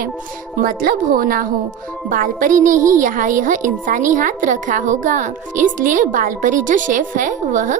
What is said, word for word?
मतलब हो ना हो बालपरी ने ही यहाँ यह इंसानी हाथ रखा होगा, इसलिए बालपरी जो शेफ है वह